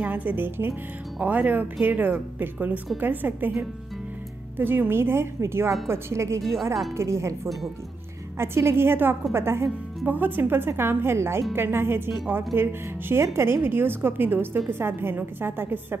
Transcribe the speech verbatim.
यहाँ से देख लें और फिर बिल्कुल उसको कर सकते हैं। तो जी उम्मीद है वीडियो आपको अच्छी लगेगी और आपके लिए हेल्पफुल होगी। अच्छी लगी है तो आपको पता है बहुत सिंपल सा काम है, लाइक करना है जी और फिर शेयर करें वीडियोस को अपने दोस्तों के साथ, बहनों के साथ, ताकि सब